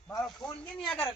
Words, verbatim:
મારો ફોન કે નહીં આગળ